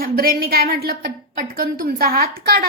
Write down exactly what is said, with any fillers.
ब्रेनने काय म्हटलं, पटकन तुमचा हात काढा.